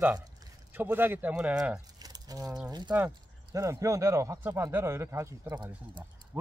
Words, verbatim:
초보자이기 때문에 어, 일단 저는 배운 대로 학습한 대로 이렇게 할 수 있도록 하겠습니다.